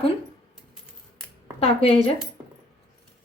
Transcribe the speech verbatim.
आपण टाकूया ह्याच्यात.